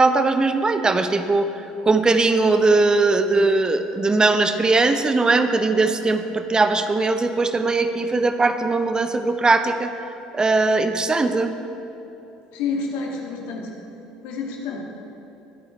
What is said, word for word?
estavas mesmo bem, estavas tipo com um bocadinho de, de, de mão nas crianças, não é? Um bocadinho desse tempo que partilhavas com eles e depois também aqui fazer parte de uma mudança burocrática uh, interessante. Sim, gostei, gostei bastante. Pois, entretanto,